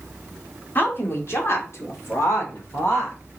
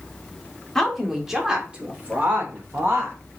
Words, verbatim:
How can we talk to a frog in a fog?